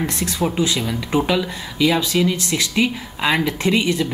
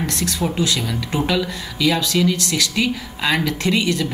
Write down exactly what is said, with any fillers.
and six four two seven. The total A of C n is sixty and three is